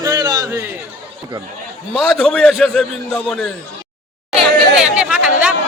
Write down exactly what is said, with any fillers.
মাধবী এসেছে বৃন্দাবনে।